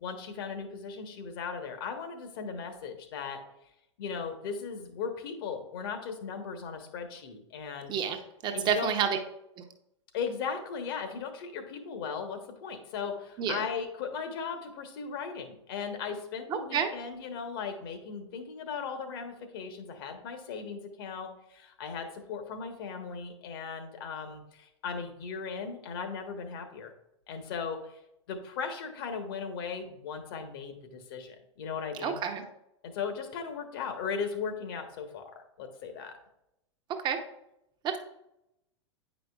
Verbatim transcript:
once she found a new position, she was out of there. I wanted to send a message that, you know, this is, we're people. We're not just numbers on a spreadsheet. And Yeah, that's if you definitely don't, how they exactly, yeah. If you don't treat your people well, what's the point? So Yeah. I quit my job to pursue writing, and I spent the Okay. weekend, you know, like making, thinking about all the ramifications. I had my savings account, I had support from my family, and um, I'm a year in, and I've never been happier. And so the pressure kind of went away once I made the decision. You know what I mean? Okay. And so it just kind of worked out, or it is working out so far. Let's say that. Okay. That's